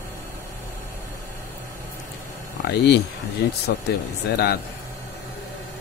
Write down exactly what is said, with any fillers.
Aí a gente só tem zerado.